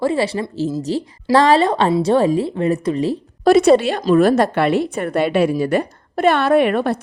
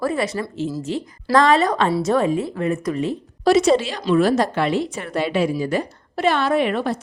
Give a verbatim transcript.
ഒരു കഷ്ണം ഇഞ്ചി, നാലോ അഞ്ചോ അല്ലി വെളുത്തുള്ളി, ഒരു ചെറിയ മുഴുവൻ തക്കാളി ചെറുതായിട്ട് അരിഞ്ഞത്, ഒരു ആറോ ഏഴോ പച്ച